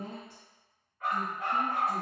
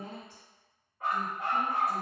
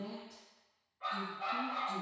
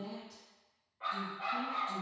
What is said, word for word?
that you prove to